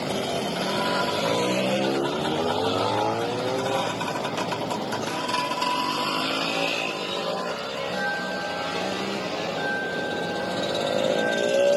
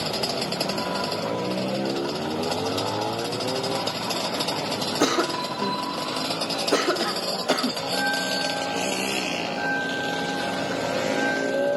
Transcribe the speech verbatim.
(no speech)